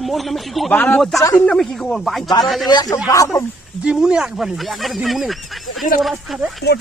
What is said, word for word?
মোর নামে কি কব মোর জাতির নামে কি কব ভাই দিমুনে একবারে একবারে দিমুনে এটা বাচ্চা রে